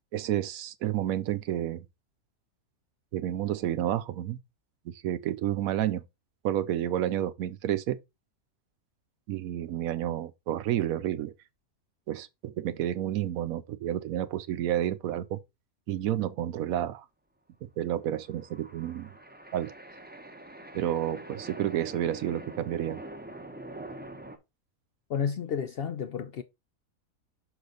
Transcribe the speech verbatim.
ese es el momento en que, que mi mundo se vino abajo, pues, ¿no? Dije que tuve un mal año. Recuerdo que llegó el año dos mil trece y mi año fue horrible, horrible. Pues porque me quedé en un limbo, ¿no? Porque ya no tenía la posibilidad de ir por algo que yo no controlaba, que fue la operación esta que tuve en espalda. Pero pues yo creo que eso hubiera sido lo que cambiaría. Bueno, es interesante porque